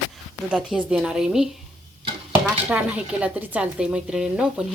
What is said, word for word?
दुधात हेच देणार आहे मी. नाश्ता नाही केला तरी चालतंय मैत्रिणींनो, पण